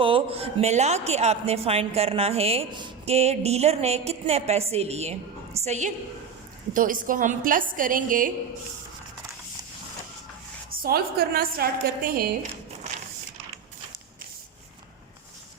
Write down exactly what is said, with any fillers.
तो मिला के आपने फाइंड करना है कि डीलर ने कितने पैसे लिए। सही है, तो इसको हम प्लस करेंगे। सॉल्व करना स्टार्ट करते हैं।